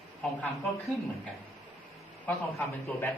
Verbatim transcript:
ทองคำก็ขึ้นเหมือนกันเพราะทองคำเป็นตัวแบต